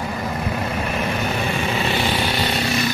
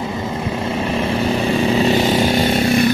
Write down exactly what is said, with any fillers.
(no speech)